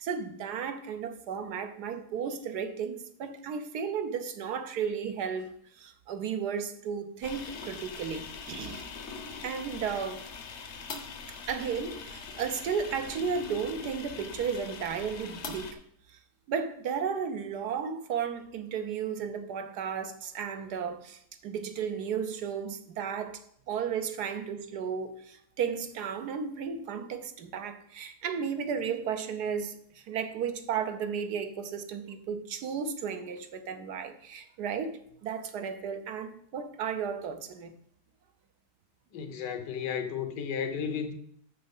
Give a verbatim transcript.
So that kind of format might boost the ratings, but I feel it does not really help uh, viewers to think critically. And uh, again, uh, still, actually, I don't think the picture is entirely bleak. But there are a long form interviews and the podcasts and the digital newsrooms that always trying to slow things down and bring context back. And maybe the real question is like which part of the media ecosystem people choose to engage with and why, right? That's what I feel. And what are your thoughts on it? Exactly, I totally agree with